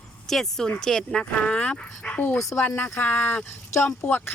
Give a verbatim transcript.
เจ็ดศูนย์เจ็ดนะครับปู่สุวรรณคาจอมปลวก